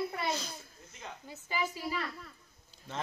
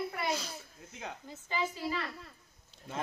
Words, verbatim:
Prize, Mister Sina.